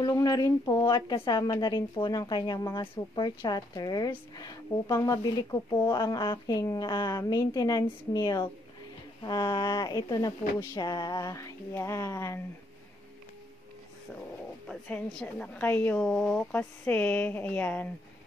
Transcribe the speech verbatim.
Tulong na rin po at kasama na rin po ng kanyang mga super chatters upang mabili ko po ang aking uh, maintenance milk. Uh, ito na po siya. Yan. So, pasensya na kayo kasi, ayan.